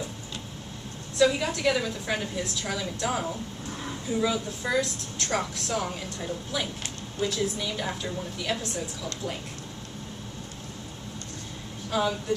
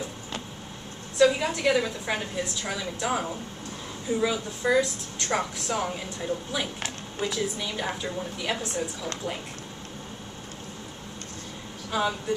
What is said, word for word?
So he got together with a friend of his, Charlie McDonald, who wrote the first Truck song entitled Blink, which is named after one of the episodes called Blink. Um, the